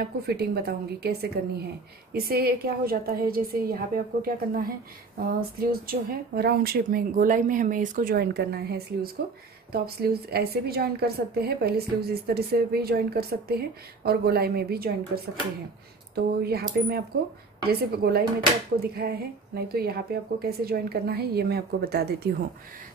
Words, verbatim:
आपको फिटिंग बताऊंगी कैसे करनी है। इससे क्या हो जाता है, जैसे यहाँ पे आपको क्या करना है, स्लीव्स जो है राउंड शेप में गोलाई में हमें इसको ज्वाइन करना है स्लीव्स को। तो आप स्लीव्स ऐसे भी ज्वाइन कर सकते हैं, पहले स्लीव्स इस तरह से भी ज्वाइन कर सकते हैं और गोलाई में भी ज्वाइन कर सकते हैं। तो यहाँ पे मैं आपको जैसे गोलाई में तो आपको दिखाया है, नहीं तो यहाँ पे आपको कैसे ज्वाइन करना है ये मैं आपको बता देती हूँ।